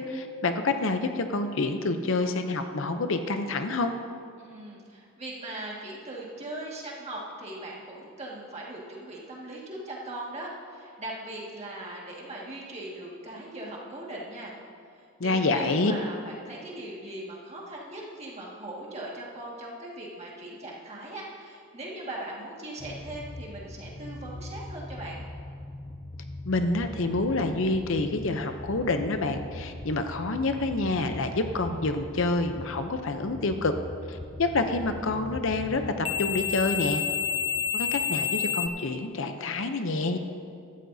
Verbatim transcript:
Bạn có cách nào giúp cho con chuyển từ chơi sang học mà hông có bị căng thẳng hông? Việc mà chuyển từ chơi sang học thì bạn vẫn cần phải được chuẩn bị tâm lý trước cho con đó, đặc biệt là để mà duy trì được cái giờ học cố định nha. Ra Thế nhưng vậy. mà bạn thấy cái điều gì mà khó khăn nhất khi mà hỗ trợ cho con trong cái việc mà chuyển trạng thái á? Nếu như mà bạn muốn chia sẻ thêm thì mình sẽ tư vấn sát hơn cho bạn. Mình á, thì muốn là duy trì cái giờ học cố định đó bạn, nhưng mà khó nhất á nha là giúp con dừng chơi mà hổng có phản ứng tiêu cực, nhất là khi mà con nó đang rất là tập trung để chơi nè. Có cái cách nào giúp cho con chuyển trạng thái nó nhẹ